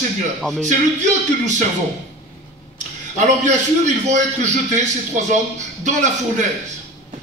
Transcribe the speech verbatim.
Seigneur. C'est le Dieu que nous servons. Alors bien sûr, ils vont être jetés, ces trois hommes, dans la fournaise.